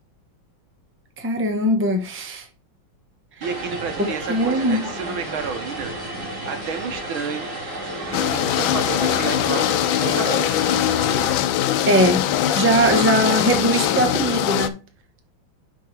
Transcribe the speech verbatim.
Caramba, E aqui no Brasil tem essa coisa, né? porque Se seu nome é Carolina, até no estranho, se você não passar por criar de novo, você tem Carolina. é, já, já reduz pro apelido, né?